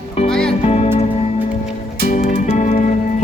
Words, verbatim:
Ayan.